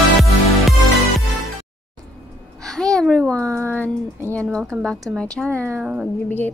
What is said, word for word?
Hi everyone! Ayan, welcome back to my channel. Magbibigay